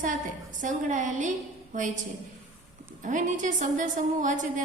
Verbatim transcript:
સાથે સંકળાયેલી હોય છે। હવે નીચે શબ્દ સમૂહ વાંચી